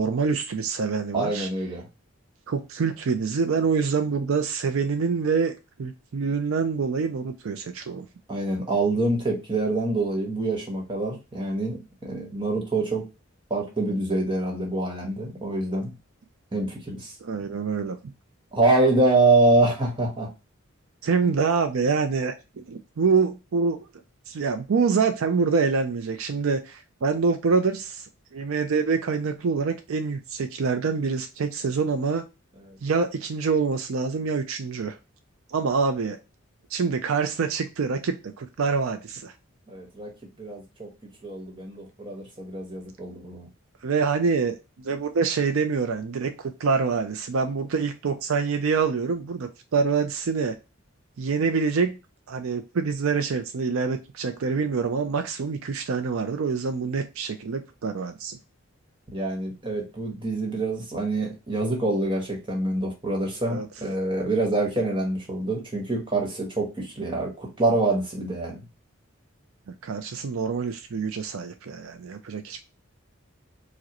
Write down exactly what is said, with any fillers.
Normal üstü bir seveni Aynen var. öyle. Çok kült bir dizi. Ben o yüzden burada seveninin ve kültlüğünden dolayı Naruto'yu seçiyorum. Aynen aldığım tepkilerden dolayı bu yaşıma kadar yani e, Naruto çok farklı bir düzeyde herhalde bu alemde. O yüzden hemfikiriz. Aynen öyle. Hayda. Şimdi abi yani bu, bu ya bu zaten burada eğlenmeyecek. Şimdi Band of Brothers IMDb kaynaklı olarak en yükseklerden birisi. Tek sezon ama ya ikinci olması lazım ya üçüncü. Ama abi şimdi karşısına çıktığı rakip de Kurtlar Vadisi. Evet, rakip biraz çok güçlü oldu. Band of Brothers'a biraz yazık oldu bu. Ve hani ve burada şey demiyor hani direkt Kurtlar Vadisi. Ben burada ilk doksan yediye alıyorum. Burada Kurtlar Vadisi'ni yenebilecek hani bu diziler içerisinde ileride çıkacakları bilmiyorum ama maksimum iki üç tane vardır. O yüzden bu net bir şekilde Kurtlar Vadisi. Yani evet, bu dizi biraz hani yazık oldu gerçekten Band of Brothers'a. Evet. Ee, biraz erken elenmiş oldu. Çünkü karşısı çok güçlü ya. Kurtlar Vadisi bir de yani. Karşısı normal üstü bir güce sahip ya yani yapacak hiç.